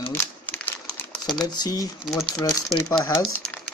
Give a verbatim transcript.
So let's see what Raspberry Pi has.